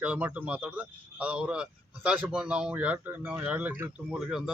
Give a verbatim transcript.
ಕೆಳಮಟ್ಟ ಮಾತಾಡಿದ ಅವರ ಹತಾಶೆ ಬಂದು ನಾವು ಎರಡು ನಾವು ಎರಡು ಲಕ್ಷ ತುಂಬಲಿಕ್ಕೆ ಅಂದ